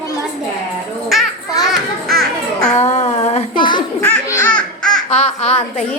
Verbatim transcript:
ಅಂತ